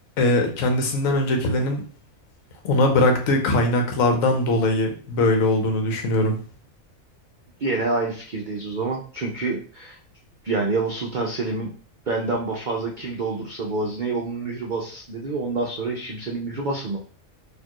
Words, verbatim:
e, kendisinden öncekilerin ona bıraktığı kaynaklardan dolayı böyle olduğunu düşünüyorum. Yine aynı fikirdeyiz o zaman. Çünkü yani Yavuz Sultan Selim'in benden fazla kim doldursa bu hazineyi onun mührü basılsın dedi ve ondan sonra hiç kimsenin mührü basılmadı.